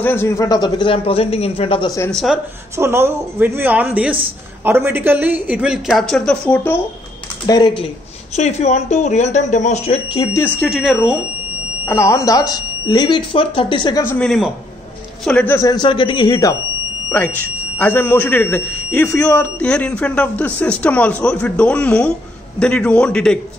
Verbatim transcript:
in front of the, because I am presenting in front of the sensor. So now when we on this, automatically it will capture the photo directly. So if you want to real-time demonstrate, keep this kit in a room and on that, leave it for thirty seconds minimum. So let the sensor getting heat up, right? As I motion detected. If you are there in front of the system also, if you don't move, then it won't detect.